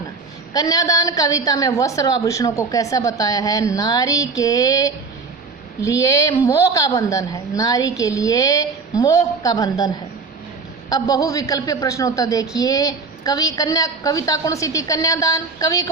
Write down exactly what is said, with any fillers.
कन्यादान कविता में वस्त्र आभूषणों को कैसा बताया है? नारी के लिए मोह का बंधन है, नारी के लिए मोह का बंधन है। अब बहुविकल्पीय प्रश्नोत्तर देखिए। कवि कन्या कविता कौन सी थी? कन्यादान। कवि